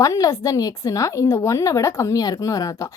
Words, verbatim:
One less than எக்ஸ்னா இந்த ஒன்னை விட கம்மியாக இருக்குன்னு ஒரு அர்த்தம்.